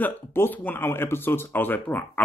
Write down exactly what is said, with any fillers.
both one hour episodes. I was like, bro, I